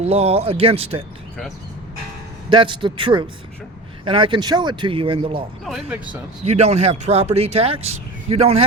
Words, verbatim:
law against it. Okay. That's the truth. Sure. And I can show it to you in the law. No, it makes sense. You don't have property tax. You don't have